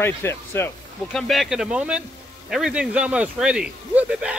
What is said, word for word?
Right tip. So we'll come back in a moment. Everything's almost ready. We'll be back.